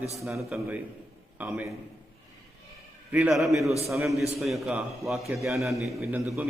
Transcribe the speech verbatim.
ప్రార్థిస్తున్నాను తండ్రి, ఆమేన్. ప్రియులారా, మీరు సమయం తీసుకుని యొక్క వాక్య ధ్యానాన్ని విన్నందుకు